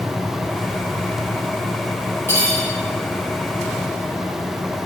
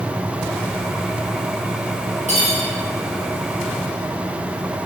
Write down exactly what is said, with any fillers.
(no speech)